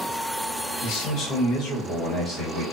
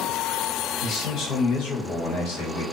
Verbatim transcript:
You seem so miserable when I say wait.